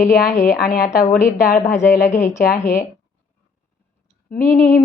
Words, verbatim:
आहे आणि आता उडीद डाळ भाजायला घ्यायची आहे. मी नेहमी